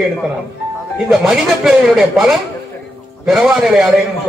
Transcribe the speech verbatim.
எடுக்கிறார். இந்த மனித பிறவியுடைய பலன் பிறவா நிலை அடையணும்.